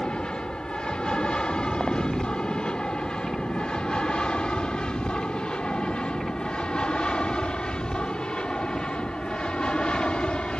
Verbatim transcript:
(no speech)